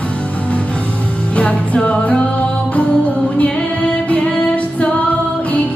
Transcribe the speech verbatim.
Jak co roku nie